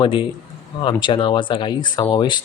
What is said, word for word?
मध्ये आमच्या नावाचा काही समावेश